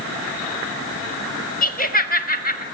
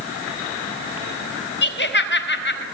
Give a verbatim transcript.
(no speech)